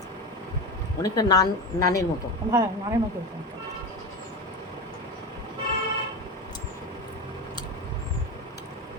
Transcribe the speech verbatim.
অনেকটা নান নানের মতো। হ্যাঁ নানের মতো।